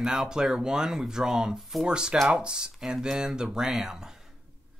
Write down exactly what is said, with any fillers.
Now player one, we've drawn four scouts and then the ram.